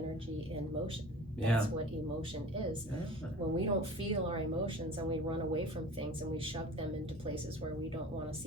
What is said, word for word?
energy in motion. That's yeah. what emotion is. Yeah. When we don't feel our emotions and we run away from things and we shove them into places where we don't want to see